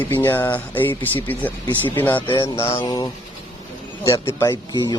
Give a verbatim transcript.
P C P niya ay P C P, P C P natin ng thirty-five K